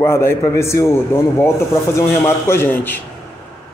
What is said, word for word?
Guardar aí para ver se o dono volta para fazer um remato com a gente.